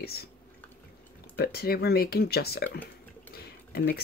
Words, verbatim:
But today we're making gesso. And mix